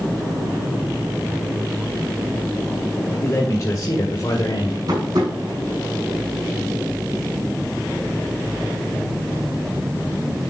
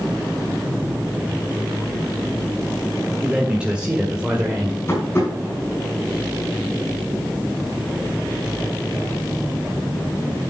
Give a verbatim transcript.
He led me to a seat at the farther end.